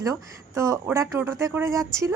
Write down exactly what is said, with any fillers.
তো ওরা টোটোতে করে যাচ্ছিল